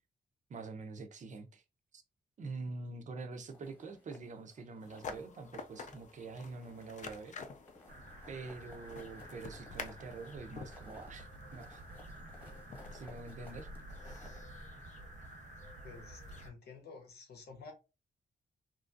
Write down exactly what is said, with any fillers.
más o menos exigente. Mm, con el resto de películas, pues digamos que yo me las veo, tampoco es como que, ay, no, no me la voy a ver, pero, pero sí con el terror soy más como, ay, no, ¿sí me voy a entender? Pues entiendo, Susoma.